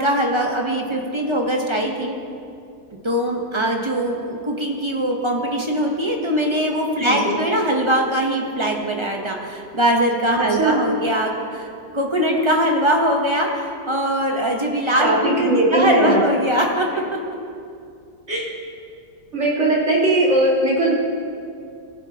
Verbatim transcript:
का हलवा अभी फिफ्टींथ अगस्त आई थी, तो अ, जो कुकिंग की वो कंपटीशन होती है, तो मैंने वो फ्लैग जो है ना हलवा का ही फ्लैग बनाया था। गाजर का अच्छा, हलवा हो गया, कोकोनट का हलवा हो गया और अ, जब ये लाल काफ़ी बूंदी का क्रिएटिव हलवा है। हो गया। मेरे को लगता है कि अ, मेरे को